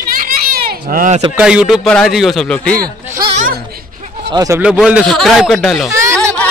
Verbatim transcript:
हाँ सबका यूट्यूब पर आ जाइयो सब लोग, ठीक है। और सब लोग बोल दे सब्सक्राइब कर डालो।